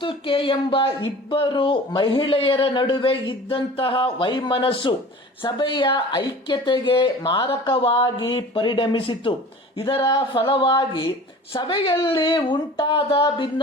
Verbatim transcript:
K ಎಂಬ ಇಬ್ಬರು ಮಹಿಳೆಯರ ನಡುವೆ ಇದ್ದಂತಹ ವೈಮನಸ್ಸು ಸಭೆಯ ಐಕ್ಯತೆಗೆ ಮಾರಕವಾಗಿ ಪರಿಣಮಿಸಿತು. ಇದರ ಫಲವಾಗಿ ಸಭೆಯಲ್ಲಿ ಉಂಟಾದ ಭಿನ್ನ